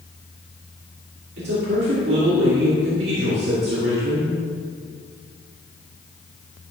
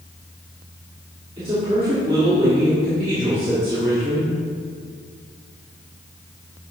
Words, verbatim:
"It's a perfect little leaning cathedral," said Sir Richmond.